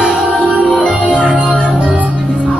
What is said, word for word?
(no speech)